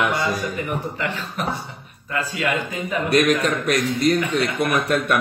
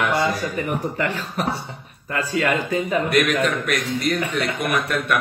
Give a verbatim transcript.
pasa, te noto tan cosa. Debe estar pendiente de cómo está el tamaño.